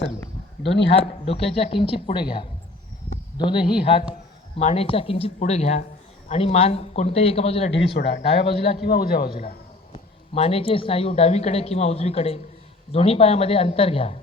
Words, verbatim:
दोन्ही हात डोक्याच्या किंचित पुढे घ्या. दोनही हात मानेच्या किंचित पुढे घ्या आणि मान कोणत्याही एका बाजूला ढिली सोडा, डाव्या बाजूला किंवा उजव्या बाजूला. मानेचे स्नायू डावीकडे किंवा उजवीकडे. दोन्ही पायामध्ये अंतर घ्या.